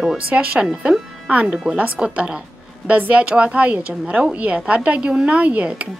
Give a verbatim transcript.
ሲያሸንፍም አንድ ጎል አስቆጠረ። በዚያ ጨዋታ የጀመረው የታዳጊውና የቅዱስ